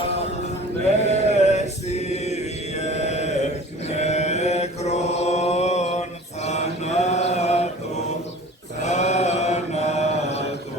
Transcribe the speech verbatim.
νεκρόν θανάτων, θανάτων